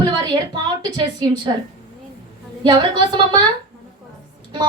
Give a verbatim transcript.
వారు ఏర్పాటు చేసి ఉంచారు. ఎవరి కోసమమ్మా?